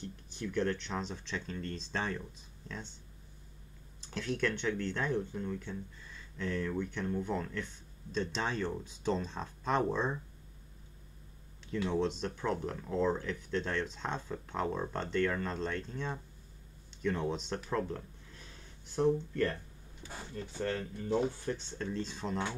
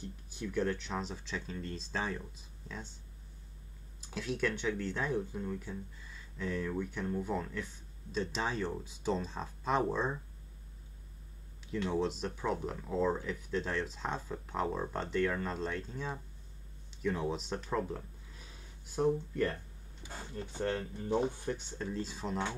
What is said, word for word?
he, he got a chance of checking these diodes. Yes, if he can check these diodes, then we can uh, we can move on. If the diodes don't have power, you know what's the problem. Or if the diodes have a power but they are not lighting up, you know what's the problem. So yeah, it's a no fix, at least for now.